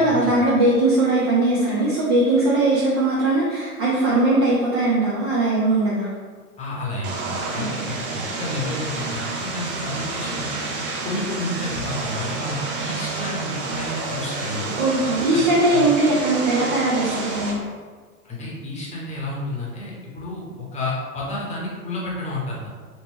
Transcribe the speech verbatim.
దాంట్లో baking soda ఇవన్నీ వేస్తారండి. సో బేకింగ్ సోడా వేసినంత మాత్రాన అవి ఫర్మెంట్ అయిపోతాయంటావా? అలా ఏమి ఉండదా? ఆ! అలా ఏం ఉండదు. అంటే మొత్తం ఏమైపోతుందంటే అంతా ఫర్మెంటేషన్ కొన్ని కొన్ని ఉంటాయి. దాంట్లో ఈస్ట్ అని ఉంటాయి వస్తాయండి. ఓహో! ఈస్ట్ అంటే ఏంటి? చెప్పండి ఎలా తయారు చేస్తారు దాన్ని? అంటే ఈస్ట్ అంటే ఎలా ఉంటుందంటే ఇప్పుడు ఒక పదార్థాన్ని కుల్లబెట్టడం అంటారు దాన్ని.